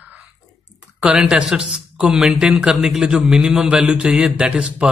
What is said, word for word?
current assets को maintain करने के लिए जो मिनिमम वैल्यू चाहिए दैट इज पर